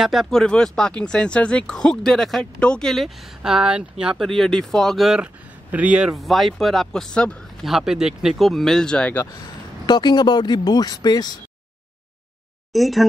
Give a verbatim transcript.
यहाँ पे आपको रिवर्स पार्किंग सेंसर्स, एक हुक दे रखा है टो के लिए, एंड यहाँ पे रियर डिफॉगर, रियर वाइपर आपको सब यहाँ पे देखने को मिल जाएगा। Talking about the boot space, eight